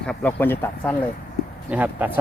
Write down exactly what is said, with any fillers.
ครับเราควรจะตัดสั้นเลยนะครับตัด